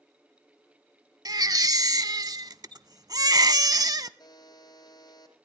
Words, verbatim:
(no speech)